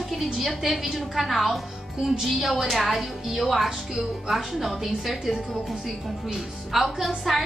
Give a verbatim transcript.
Aquele dia ter vídeo no canal com dia, horário, e eu acho que eu... Acho não, tenho certeza que eu vou conseguir concluir isso. Alcançar